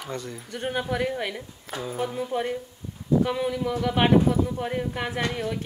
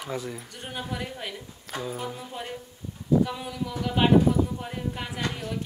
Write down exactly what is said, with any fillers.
हजुर जुटाउन पर्यो हैन खोज्नु पर्यो कमाउने मौका बाटो खोज्नु पर्यो कहाँ जाने हो